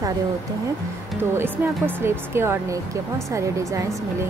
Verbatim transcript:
सारे होते हैं। तो इसमें आपको स्लीव्स के और नेक के बहुत सारे डिज़ाइंस मिलेंगे।